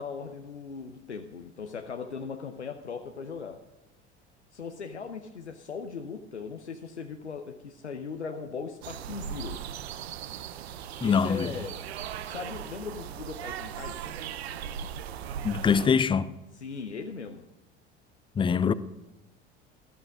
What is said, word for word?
na ordem do, do tempo. Então você acaba tendo uma campanha própria para jogar. Se você realmente quiser só o de luta, eu não sei se você viu que, que saiu o Dragon Ball Sparking Zero. Não, não. É, sabe, lembra do Buda Fighting? PlayStation? Sim, ele mesmo. Lembro.